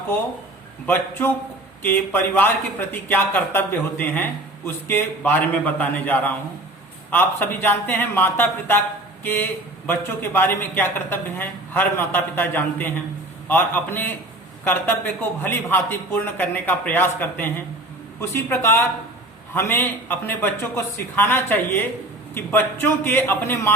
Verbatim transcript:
को बच्चों के परिवार के प्रति क्या कर्तव्य होते हैं उसके बारे में बताने जा रहा हूं। आप सभी जानते हैं माता पिता के बच्चों के बारे में क्या कर्तव्य हैं, हर माता पिता जानते हैं और अपने कर्तव्य को भली भांति पूर्ण करने का प्रयास करते हैं। उसी प्रकार हमें अपने बच्चों को सिखाना चाहिए कि बच्चों के अपने